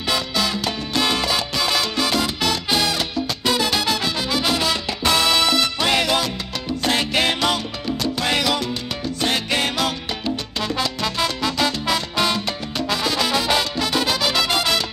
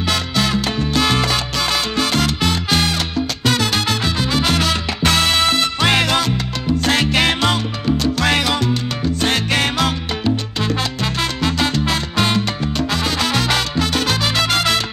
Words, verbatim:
(no speech)